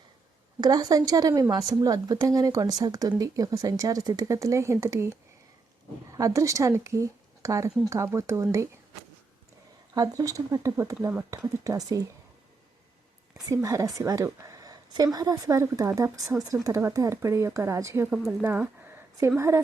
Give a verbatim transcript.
గ్రహ సంచారం ఈ మాసంలో అద్భుతంగానే కొనసాగుతుంది. ఈ యొక్క సంచార స్థితిగతులే ఇంతటి అదృష్టానికి కారకం కాబోతూ ఉంది. అదృష్టం పట్టబోతున్న మొట్టమొదటి రాశి సింహరాశి వారు. సింహరాశి వారికి దాదాపు సంవత్సరం తర్వాత ఏర్పడే యొక్క రాజయోగం వల్ల సింహరాశి